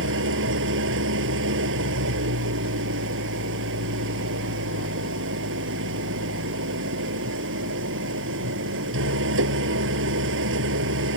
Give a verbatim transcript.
(no speech)